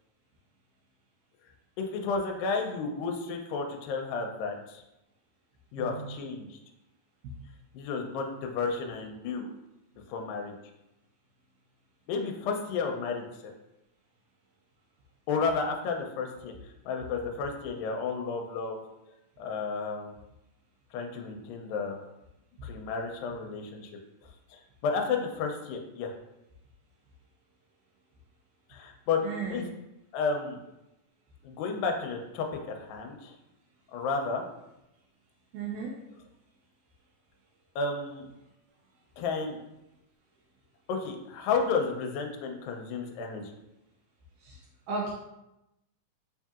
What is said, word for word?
If it was a guy, you go straight for to tell her that you have changed. This was not the version I knew before marriage. Maybe first year of marriage, sir. Or rather after the first year. Why? Because the first year they are all love, love, uh, trying to maintain the premarital relationship. But after the first year, yeah. But this, um, going back to the topic at hand, or rather, Mm-hmm. um, can okay, how does resentment consumes energy? Okay.